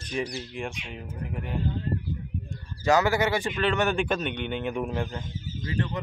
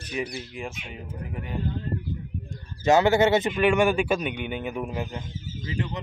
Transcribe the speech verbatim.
Chair के gear सही नहीं करे हैं। जहाँ पे तो कर प्लेट में तो दिक्कत निकली नहीं है दोनों में से। वीडियो